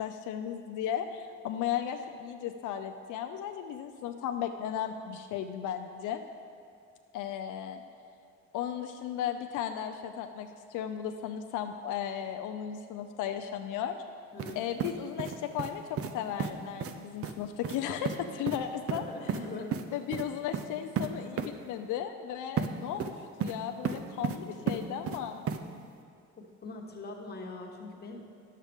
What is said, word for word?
arkadaşlarımız diye. Ama yani gerçekten iyi cesaretti. Yani bu sadece bizim sınıftan beklenen bir şeydi bence. Ee, onun dışında bir tane daha bir şey tanıtmak istiyorum. Bu da sanırsam e, onuncu sınıfta yaşanıyor. Ee, biz uzun eşek oyunu çok severler bizim sınıftakiler, hatırlarsan. Ve bir uzun eşeğin sonu iyi bitmedi. Ve ne olmuştu ya? Böyle kanlı bir şeydi ama. Bunu hatırlatma ya. Çünkü benim